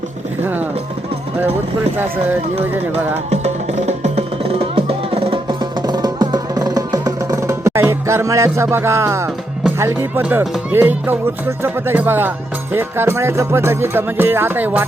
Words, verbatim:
हा उत्कृष्ट असं नियोजन आहे बघा. एक करमाळ्याचं बघा हलगी पथक, हे इतकं उत्कृष्ट पथक आहे बघा. हे करमाळ्याचं पथक इथं म्हणजे आता हे वाट